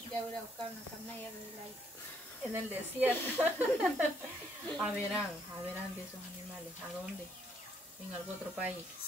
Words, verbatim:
Ya voy a buscar una carne en el desierto. A verán, a verán de esos animales. ¿A dónde? En algún otro país.